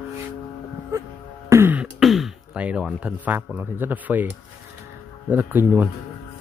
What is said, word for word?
Tay đòn thân pháp của nó thì rất là phê, rất là kinh luôn.